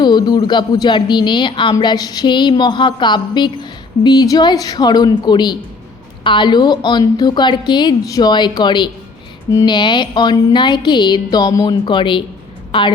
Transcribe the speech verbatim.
দুর্গাপূজার দিনে আমরা সেই মহাকাব্যিক বিজয় স্মরণ করি। আলো অন্ধকারকে জয় করে, ন্যায় অন্যায়কে দমন করে, আর